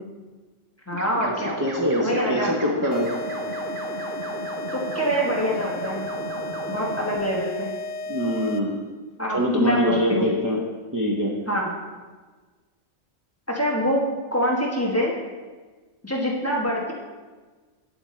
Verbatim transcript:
हाँ और क्या, कैसे ऐसे कैसे चुप कर रहे हो? तुक्के मेरे बढ़िया चलते हैं, बहुत अलग लेवल पे। हम्म चलो अब मैं तुम्हारी वाली पूछती हूँ। देखते हैं। ठीक है। हाँ, अच्छा वो कौन सी चीज है जो जितना बढ़ती